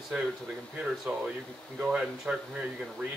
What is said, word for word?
save it to the computer, so you can go ahead and check from here. You can read